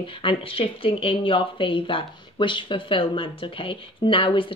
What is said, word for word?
and shifting in your favor. Wish fulfillment, okay? Now is the